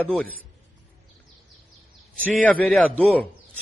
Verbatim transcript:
vereadores. Tinha vereador